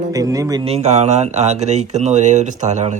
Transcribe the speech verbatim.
പിന്നെയും പിന്നെയും കാണാൻ ആഗ്രഹിക്കുന്ന ഒരേ ഒരു സ്ഥലമാണ്